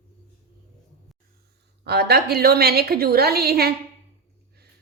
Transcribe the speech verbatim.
आधा किलो मैंने खजूरा ली हैं।